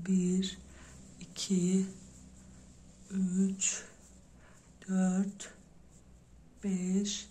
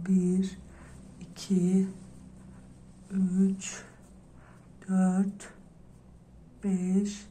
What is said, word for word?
bir, iki, üç, dört, beş,